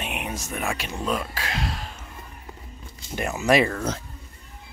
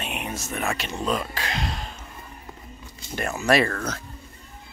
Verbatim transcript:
means that I can look down there